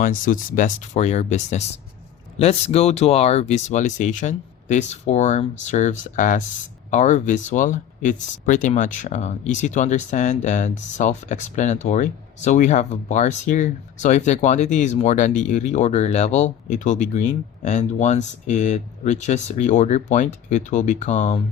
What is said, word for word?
one suits best for your business. Let's go to our visualization. This form serves as our visual. It's pretty much uh, easy to understand and self-explanatory. So we have bars here. So if the quantity is more than the reorder level, it will be green. And once it reaches reorder point, it will become